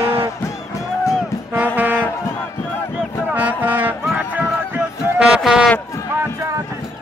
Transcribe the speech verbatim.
Marcha